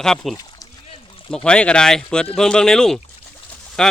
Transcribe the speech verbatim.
ครับคุณบักหอยก็ได้เปิดเบิ่งเบิ่งในลุง